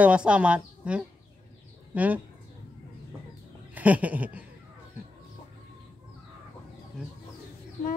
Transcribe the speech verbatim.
Mas Samad. Hmm? Hmm? hmm?